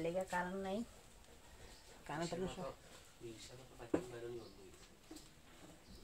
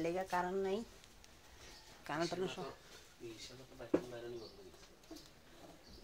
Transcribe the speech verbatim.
লেগা কারণ নাই কারণ তো